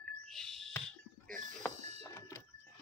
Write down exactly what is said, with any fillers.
(no speech)